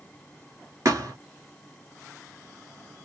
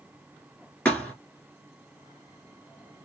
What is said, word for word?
(no speech)